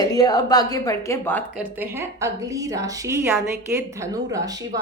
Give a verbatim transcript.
चलिए अब आगे बढ़ के बात करते हैं अगली राशि यानी कि धनु राशि